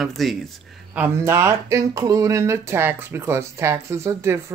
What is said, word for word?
of these. I'm not including the tax because taxes are different.